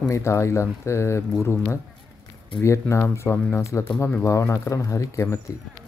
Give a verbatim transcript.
මේ තායිලන්ත බුරුම වියට්නාම් ස්වාමීන් වහන්සේලා තමයි මේ භාවනා කරන්න හරි කැමති.